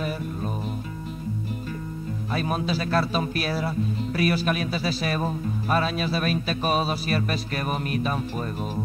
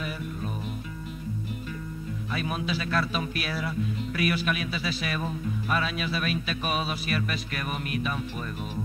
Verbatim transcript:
Hay montes de cartón piedra, ríos calientes de sebo, arañas de veinte codos, sierpes que vomitan fuego.